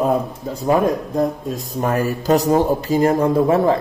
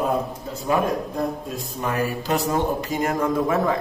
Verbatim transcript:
Uh, that's about it. That is my personal opinion on the Van Ride.